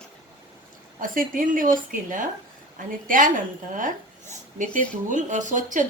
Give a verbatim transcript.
असे तीन दिवस केलं आणि त्यानंतर मी ते धुवून स्वच्छ